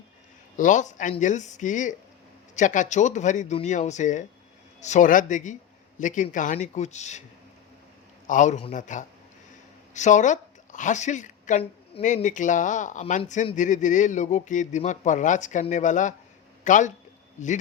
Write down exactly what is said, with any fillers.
Los Angeles की चकाचौंध भरी दुनिया उसे शोहरत देगी, लेकिन कहानी कुछ और होना था। शोहरत हासिल करने निकला मैनसन धीरे धीरे लोगों के दिमाग पर राज करने वाला कल्ट